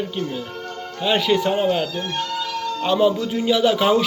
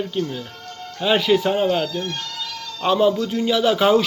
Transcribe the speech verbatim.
Sevgimi, her şey sana verdim. Ama bu dünyada kavuş